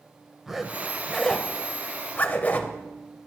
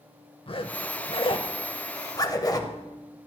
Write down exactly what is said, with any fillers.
(no speech)